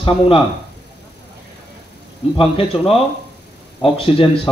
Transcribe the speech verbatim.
samungna bufang khe chungno oxygen